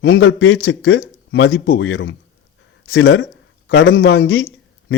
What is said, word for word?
உங்கள் பேச்சுக்கு மதிப்பு உயரும். சிலர் கடன் வாங்கி